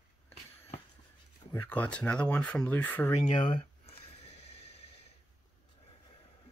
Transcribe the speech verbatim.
We've got another one from Lou Ferrigno.